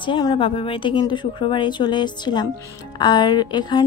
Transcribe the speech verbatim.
আমরা বাপের বাড়িতে কিন্তু শুক্রবারেই চলে এসেছিলাম। আর এখানে